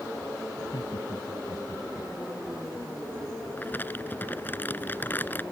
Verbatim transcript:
(no speech)